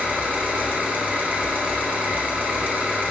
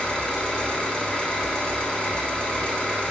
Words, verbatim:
(no speech)